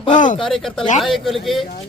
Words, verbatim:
party కార్యకర్తల నాయకులకి